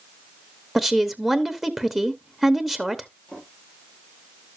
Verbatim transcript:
But she is wonderfully pretty, and in short